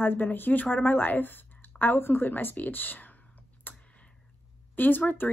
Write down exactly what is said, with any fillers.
has been a huge part of my life, I will conclude my speech. These were three